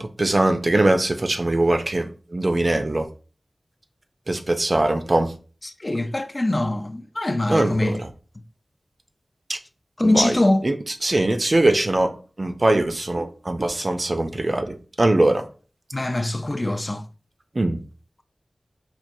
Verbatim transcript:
po' pesante. Che ne pensi se facciamo tipo qualche indovinello per spezzare un po'? Sì, perché no? Non è male come... Allora, Cominci vai. tu? In- sì, inizio io che ce n'ho un paio che sono abbastanza complicati. Allora, Beh, mi sono curioso. mm,